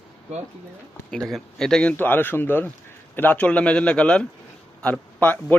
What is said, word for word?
দেখেন এটা কিন্তু আরো সুন্দর, এটা আঁচলটা ম্যাজেন্টা কালার আর